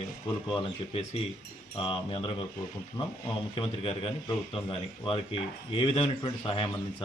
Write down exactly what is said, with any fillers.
కోలుకోవాలని చెప్పేసి మీ అందరం కోరుకుంటున్నాం. ముఖ్యమంత్రి గారు కానీ ప్రభుత్వం కానీ వారికి ఏ విధమైనటువంటి సహాయం అందించాలి